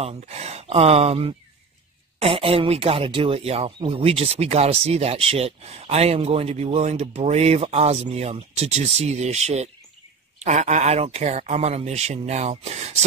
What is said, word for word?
Um, and, and we got to do it, y'all. We, we just, we got to see that shit. I am going to be willing to brave osmium to, to see this shit. I, I, I don't care. I'm on a mission now. So